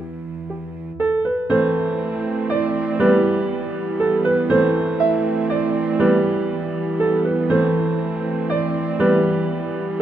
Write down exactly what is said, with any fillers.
(no speech)